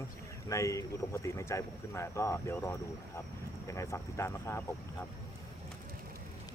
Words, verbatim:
ในอุดมคติในใจผมขึ้นมาก็เดี๋ยวรอดูนะครับยังไงฝากติดตามนะครับผมครับ